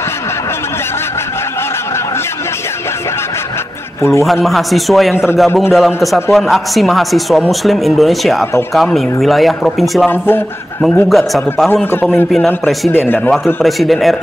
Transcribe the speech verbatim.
Puluhan mahasiswa yang tergabung dalam Kesatuan Aksi Mahasiswa Muslim Indonesia atau KAMI wilayah Provinsi Lampung menggugat satu tahun kepemimpinan Presiden dan Wakil Presiden R I